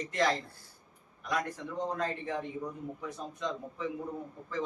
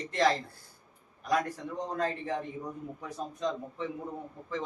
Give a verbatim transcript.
వ్యక్తి ఆయన. అలాంటి చంద్రబాబు నాయుడు గారు ఈరోజు ముప్పై సంవత్సరాలు ముప్పై మూడు ముప్పై